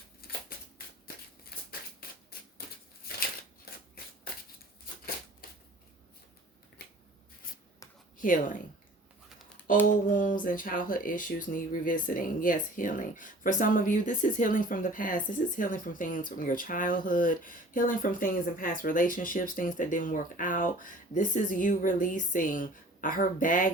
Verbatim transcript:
Healing. Old wounds and childhood issues need revisiting. Yes, healing. For some of you, this is healing from the past. This is healing from things from your childhood, healing from things in past relationships, things that didn't work out. This is you releasing. I heard bag